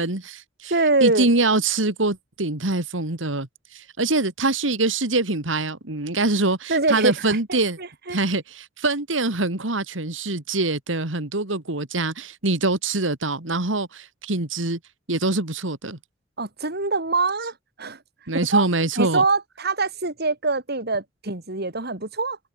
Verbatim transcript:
一定要吃过鼎泰丰的，而且它是一个世界品牌哦，嗯，应该是说它的分店，分店横跨全世界的很多个国家，你都吃得到，然后品质也都是不错的。哦，真的吗？没错没错。你说它在世界各地的品质也都很不错？